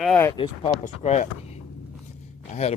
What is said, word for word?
All right, let's pop a scrap. I had a